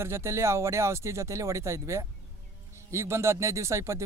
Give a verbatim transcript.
ಅದ್ರ ಜೊತೆಲಿ ಆ ಹೊಡೆಯೋ ಔಷಧಿ ಜೊತೆಲಿ ಹೊಡಿತಾ ಇದ್ವಿ. ಈಗ ಬಂದು ಹದಿನೈದು ದಿವಸ ಇಪ್ಪತ್ತು